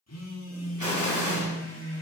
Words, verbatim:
(no speech)